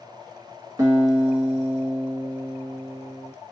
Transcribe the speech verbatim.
(no speech)